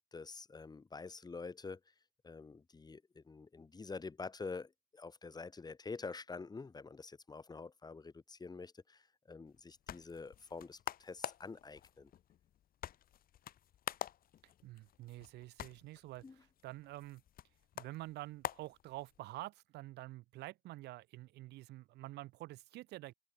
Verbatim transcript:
dass, ähm, weiße Leute, ähm, die in in dieser Debatte auf der Seite der Täter standen, wenn man das jetzt mal auf 'ne Hautfarbe reduzieren möchte, ähm, sich diese Form des Protests aneignen. Hm, ne, sehe ich sehe ich nicht so, weil dann, ähm wenn man dann auch drauf beharrt, dann dann bleibt man ja in in diesem man man protestiert ja da